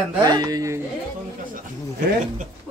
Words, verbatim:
Iya iya iya.